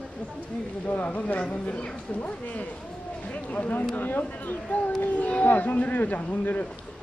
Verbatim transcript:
遊んでる遊んでる。すごいね。遊んでるよ。遊んでるよ、じゃあ遊んでる。